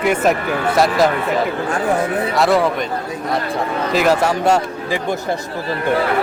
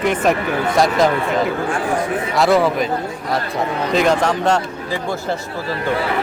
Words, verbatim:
চারটা হয়েছে, আরো হবে। আচ্ছা ঠিক আছে, আমরা দেখবো শেষ পর্যন্ত।